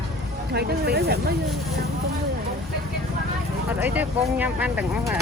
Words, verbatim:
Mấy cái này nó mới ăn cũng như là ở đây bông nhâm ăn đừng có phải